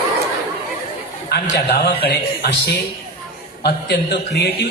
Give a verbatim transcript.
आमच्या गावाकडे असे अत्यंत क्रिएटिव्ह